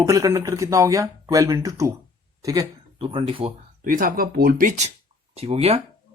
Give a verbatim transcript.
Total conductor कितना हो गया ट्वेल्व इंटू टू, ठीक है, तो ट्वेंटी फोर। तो ये था आपका पोल पिच, ठीक हो गया।